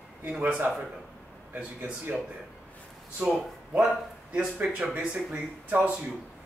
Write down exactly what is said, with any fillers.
in West Africa, as you can see up there. So what this picture basically tells you